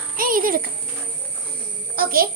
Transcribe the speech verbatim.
ഇതെടുക്കാം. Okay,